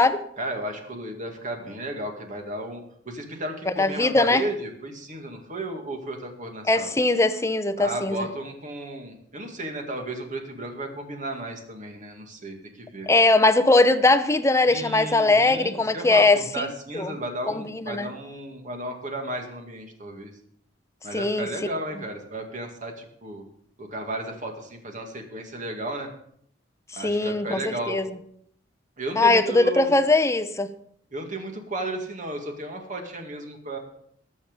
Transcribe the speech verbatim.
sabe? Cara, eu acho que colorido vai ficar bem legal, que vai dar um... Vocês pintaram que Vai cor dar mesmo na vida, né? parede? Foi cinza, não foi? Ou ou foi outra cor na É sala? cinza, é cinza, tá Ah, cinza. bota um com... Eu não sei, né? Talvez o preto e branco vai combinar mais também, né? Não sei, tem que ver. É, mas o colorido dá vida, né? Deixa mais Sim, alegre, sim, como isso é que eu ia que falar, é por tá cinza, cinco, vai dar um, combina, vai dar né? um, vai dar uma cor a mais no ambiente, talvez. Mas vai ficar Sim, sim. legal, hein, cara? Você vai pensar, tipo, colocar várias fotos assim, fazer uma sequência legal, né? Acho que vai Sim, ficar com certeza. legal. Eu não tenho Ah, eu tô doida pra muito, fazer isso. eu não tenho muito quadro assim, não. Eu só tenho uma fotinha mesmo pra